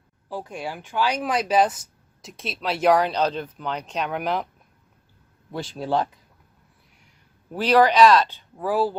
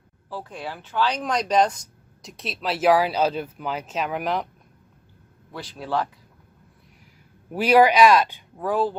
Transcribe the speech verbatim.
Okay, I'm trying my best to keep my yarn out of my camera mount. Wish me luck. We are at row one.